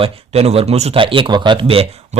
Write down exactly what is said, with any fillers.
તો એનું વર્ગમૂળ શું થાય? એક વખત બે.